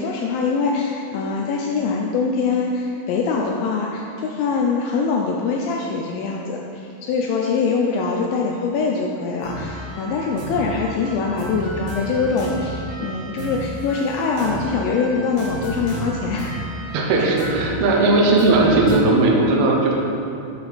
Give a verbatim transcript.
说实话，因为呃，在新西兰冬天，北岛的话，就算很冷也不会下雪这个样子，所以说其实也用不着就带点厚被子就可以了。啊、但是我个人还是挺喜欢把露营装备，就有种嗯，就是因为是个爱好嘛，就想源源不断的往这上面花钱。对，是。那因为新西兰其实跟北美我知道就